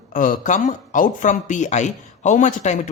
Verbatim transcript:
uh, come out from Pi, how much time it